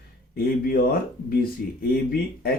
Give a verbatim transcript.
A B or B C. A B